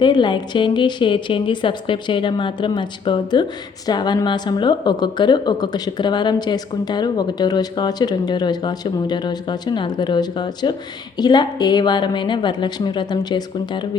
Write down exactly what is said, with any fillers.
Like చేయండి, share చేయండి, subscribe చేయడం మాత్రం మర్చిపోవద్దు. శ్రావణ మాసంలో ఒక్కొక్కరు ఒక్కొక్క శుక్రవారం చేసుకుంటారు. ఒకటో రోజు కావచ్చు, రెండో రోజు కావచ్చు, మూడో రోజు కావచ్చు, నాలుగో రోజు కావచ్చు, ఇలా ఏ వారమైనా వరలక్ష్మి వ్రతం చేసుకుంటారు.